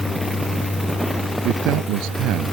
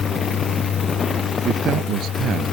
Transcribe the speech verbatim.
If that was ten,